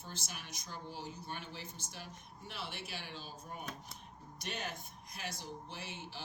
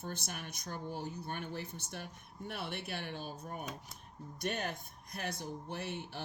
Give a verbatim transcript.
first sign of trouble, or you run away from stuff. No, they got it all wrong. Death has a way